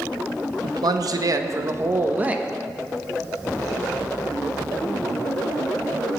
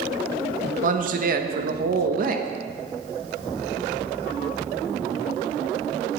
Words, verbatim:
plunged it in for the whole length.